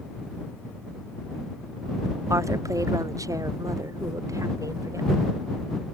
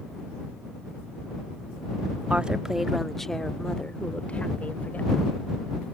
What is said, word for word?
Arthur played round the chair of Mother, who looked happy and forgetful.